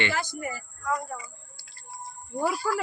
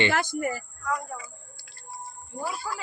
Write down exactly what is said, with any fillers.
আসলে